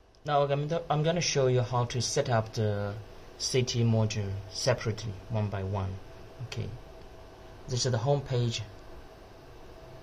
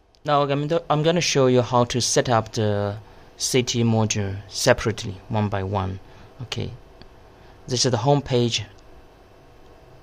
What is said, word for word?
Now I'm, I'm going to show you how to set up the C T module separately, one by one. Okay, this is the home page